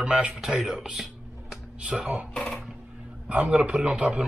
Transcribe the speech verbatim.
mashed potatoes. So I'm going to put it on top of the